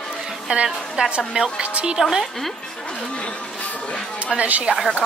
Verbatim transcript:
And then that's a milk tea donut. Mm-hmm. Mm-hmm. And then she got her coffee.